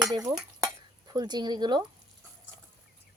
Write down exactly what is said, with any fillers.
দেব ফুল চিংড়িগুলো।